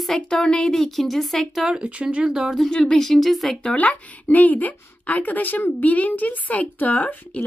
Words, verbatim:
sektör neydi? İkinci sektör, üçüncül, dördüncül, beşinci sektörler neydi? Arkadaşım birincil sektör ile